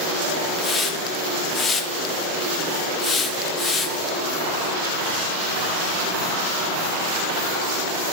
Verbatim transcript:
(no speech)